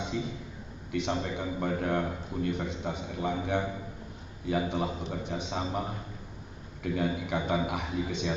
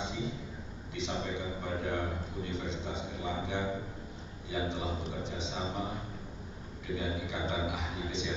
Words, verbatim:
disampaikan kepada Universitas Airlangga yang telah bekerja sama dengan Ikatan Ahli Kesehatan